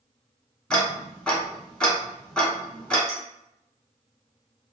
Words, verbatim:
(no speech)